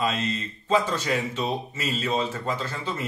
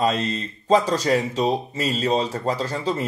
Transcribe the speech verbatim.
ai quattrocento millivolt, quattrocento